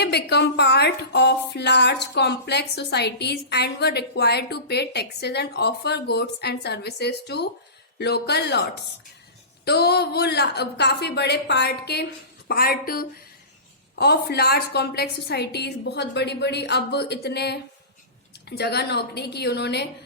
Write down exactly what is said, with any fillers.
become part of large complex societies and were required to pay taxes and offer goods and services to local lords. तो वो काफी बड़े part के part of large complex societies, बहुत बड़ी बड़ी अब इतने जगह नौकरी की उन्होंने